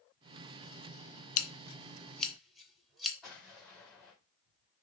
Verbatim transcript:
(no speech)